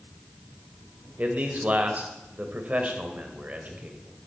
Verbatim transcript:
In these last, the professional men were educated.